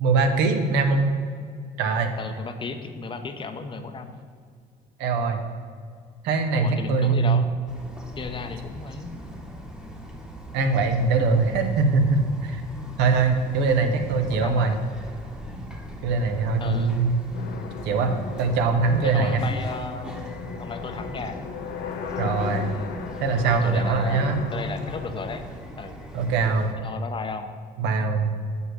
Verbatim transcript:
mười ba ký nam không? Trời. Ờ mười ba ký, mười ba ký kẹo mỗi người mỗi năm. Eo ơi. Thế này chắc tôi gì đâu. Chia ra thì cũng ấy. Ăn vậy đỡ được. Thôi thôi, chủ đề này chắc tôi chịu ông rồi. Chủ đề này thôi. Ừ. Chịu quá, tôi cho ông thắng chủ đề này nha. Hôm nay tôi thắng nha. Rồi. Thế là sao tôi lại nói nhá. Tôi đây là kết thúc được rồi đấy. Ừ. Ok không? Thôi bye bye không? Bye không?